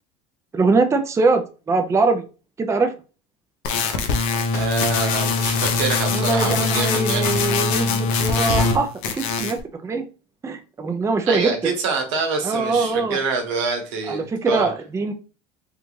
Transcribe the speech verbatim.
الاغنيه بتاعت الصياد، لا بالعربي، كده عارفها. آه مش فاكرها بصراحة، بس هي من زمان. بالراحه، اكيد سمعت الاغنيه، اغنيه مشهوره أيوة جدا. أكيد سمعتها اه بس مش اه اه فاكرها على دلوقتي فكره خالص. دي